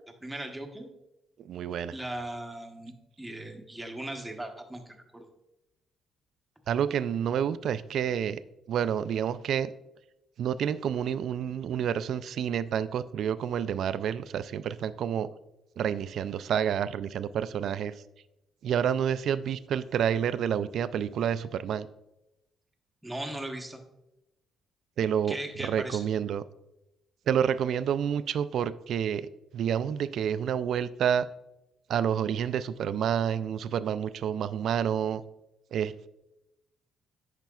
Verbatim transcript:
La primera Joker, Muy buena. la, y, eh, y algunas de Batman que recuerdo. Algo que no me gusta es que, bueno, digamos que no tienen como un, uni- un universo en cine tan construido como el de Marvel, o sea, siempre están como reiniciando sagas, reiniciando personajes. Y ahora no sé si has visto el tráiler de la última película de Superman. No, no lo he visto. Te lo ¿Qué, qué aparece? recomiendo. Te lo recomiendo mucho porque, digamos, de que es una vuelta a los orígenes de Superman, un Superman mucho más humano,